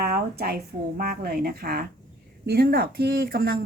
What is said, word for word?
แล้วใจฟูมากเลยนะคะมีทั้งดอกที่กำลัง